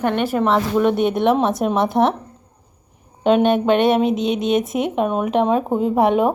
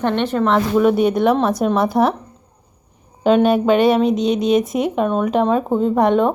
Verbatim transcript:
এখানে সে মাছগুলো দিয়ে দিলাম, মাছের মাথা, কারণ একবারে আমি দিয়ে দিয়েছি, কারণ ওলটা আমার খুবই ভালো।